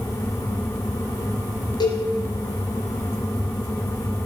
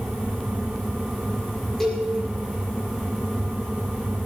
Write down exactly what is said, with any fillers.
(no speech)